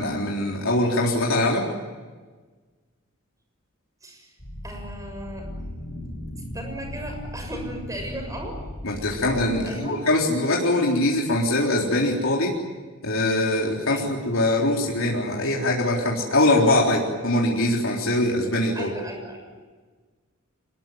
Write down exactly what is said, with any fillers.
من اول خمس لغات على العالم. آه، استنى كده تقريبا اه ما انت الخم... ايوه الخمس لغات اللي هو الانجليزي فرنساوي اسباني ايطالي. آه الخمسه بتبقى روسي باين ولا اي حاجه بقى. الخمسه اول اربعه طيب هم الانجليزي فرنساوي اسباني ايطالي. ايوه ايوه